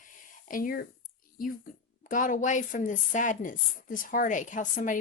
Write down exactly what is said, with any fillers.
and you're you've got away from this sadness, this heartache, how somebody